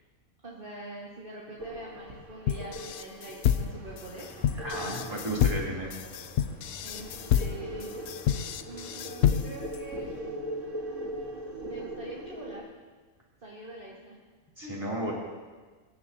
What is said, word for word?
O sea, si de repente me amanezco un día y me dice un superpoder. Ajá, ¿cuál te gustaría tener? Este, creo que me gustaría mucho volar, salir de la isla. Sí, no,